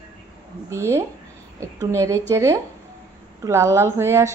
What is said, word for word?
দিয়ে একটু নেড়ে চেড়ে একটু লাল লাল হয়ে আস